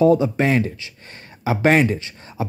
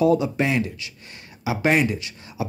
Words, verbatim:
bought a bandage. A bandage. A